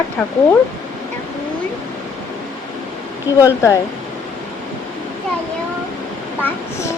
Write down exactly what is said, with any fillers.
ঠাকুর কি বলতে হয়?